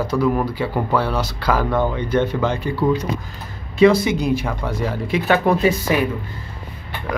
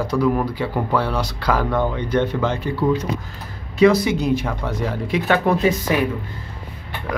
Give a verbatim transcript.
a todo mundo que acompanha o nosso canal aí de F-Bike e curtam, que é o seguinte, rapaziada, o que que tá acontecendo?